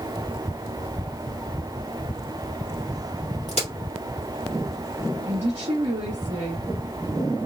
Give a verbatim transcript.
Did she really say?